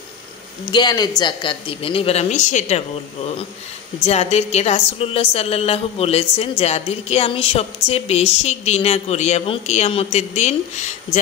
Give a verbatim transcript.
জ্ঞানের জাকাত দিবেন। এবার আমি সেটা বলবো। যাদেরকে রাসূলুল্লাহ সাল্লাল্লাহু বলেছেন, যাদেরকে আমি সবচেয়ে বেশি ঘৃণা করি এবং কিয়ামতের দিন